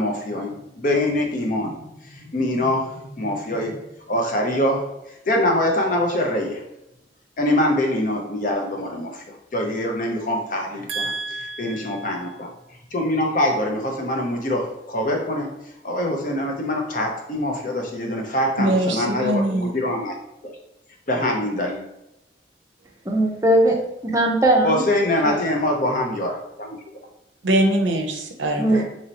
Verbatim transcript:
مافیایی بین ایمان مینا مافیای آخری یا در نهایتا نباشه ریه. یعنی من بین اینا میگردم دنبال مافیا، جایی رو نمیخوام تحلیل کنم، بین شما پنهان کنم. چون مینا فکر داره میخواست منو موجی رو کاور کنه. آقای حسین نعمتی منو قطعی مافیا داشته، یه دونه فکت هم داشته، من نداره موجی رو هم داشت. به همین دلیل من به حسین نعمتی اماد با هم یار. بینی مرسی.